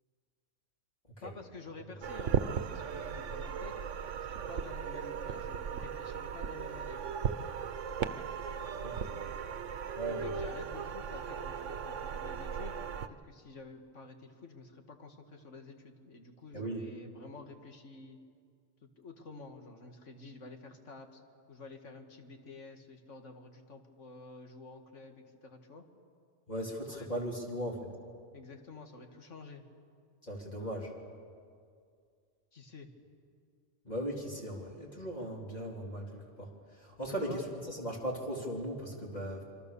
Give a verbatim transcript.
Ok. Pas parce que j'aurais percé, hein, c'est sûr. Mais je suis pas dans le même, je réfléchirai pas de la même manière. Ouais, Le fait que ouais. j'arrête le foot, ça fait que je me concentre sur mes études. Peut-être que si j'avais pas arrêté le foot, je me serais pas concentré sur les études. Et du coup, Eh oui. j'aurais vraiment réfléchi tout autrement. Genre, je me serais dit, je vais aller faire STAPS ou je vais aller faire un petit B T S histoire d'avoir du temps pour euh, jouer en club, et cetera. Tu vois? Ouais, ce Et foot ça serait aurait pas allé aussi loin en fait. exactement, ça aurait tout changé. Ça, c'est dommage. Qui sait? Bah oui, qui sait en vrai. Il y a toujours un bien ou un mal quelque part. En soi, les questions comme ça, ça marche pas trop sur nous parce que bah,